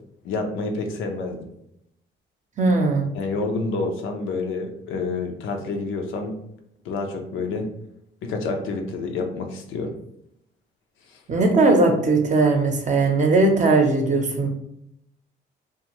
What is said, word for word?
Yatmayı pek sevmezdim. Hmm. Yani yorgun da olsam böyle e, tatile gidiyorsam daha çok böyle birkaç aktivite de yapmak istiyorum. Ne tarz aktiviteler mesela? Yani neleri tercih ediyorsun?